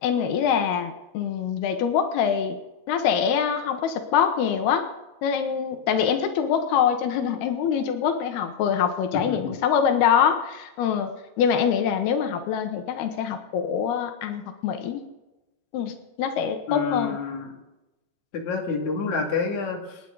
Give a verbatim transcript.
Em nghĩ là, ừm, về Trung Quốc thì nó sẽ hông có support nhiều á, nên em tại vì em thích Trung Quốc thôi, cho nên là em muốn đi Trung Quốc để học, vừa học vừa trải nghiệm cuộc sống ở bên đó. Ờ, nhưng mà em nghĩ là nếu mà học lên thì chắc em sẽ học của Anh hoặc Mỹ. Ừm, nó sẽ tốt hơn. Ừm, thực ra thì đúng là cái, ơ